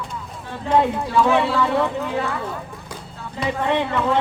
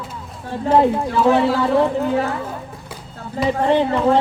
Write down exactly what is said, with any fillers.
Sablay, nakuha ni Aaron, tumira. Sablay pa rin, nakuha